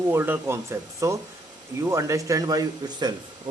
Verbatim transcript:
order concept, so you understand by itself.